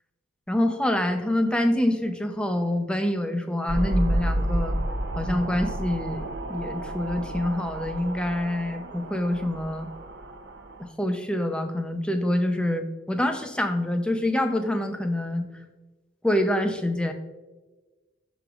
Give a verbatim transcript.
然后后来他们搬进去之后，我本以为说啊，那你们两个好像关系也处的挺好的，应该不会有什么后续了吧？可能最多就是我当时想着，就是要不他们可能过一段时间。